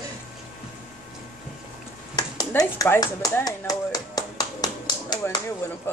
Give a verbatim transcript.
They spicy, but that ain't nowhere, nowhere near what I'm supposed to.